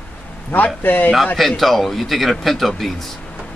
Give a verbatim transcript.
Not Bay. Not, not Pinto. Pinto. You're thinking of pinto beans.